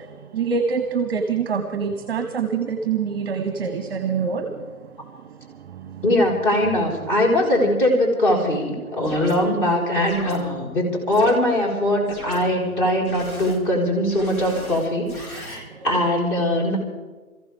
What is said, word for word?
related to getting company. It's not something that you need or you cherish anymore. Yeah, kind of. I was addicted with coffee uh, long back, and uh, with all my effort, I tried not to consume so much of coffee. And uh,